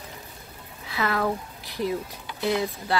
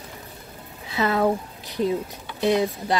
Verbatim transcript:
How cute is that?